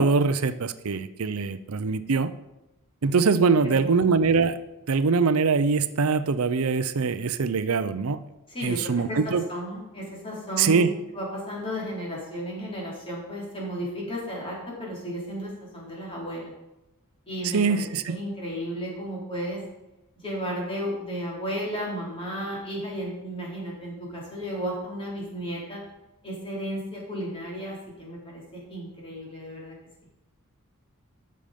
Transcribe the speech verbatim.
dos recetas que que le transmitió. Entonces, bueno, de Okey. alguna manera de alguna manera ahí está todavía ese ese legado, ¿no? Sí, En yo su creo que es ese momento sazón ese sazón que sí. va pasando de generación en generación, pues, se modifica, se adapta, pero sigue siendo el sazón de las abuelas. Y me Sí, sí, parece que es sí. increíble cómo puedes llevar de u de abuela, mamá, hija, y en imagínate, en tu caso llegó hasta una bisnieta esa herencia culinaria, así que me parece increíble, de verdad que sí.